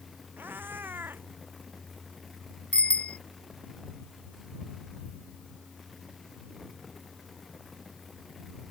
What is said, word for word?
(no speech)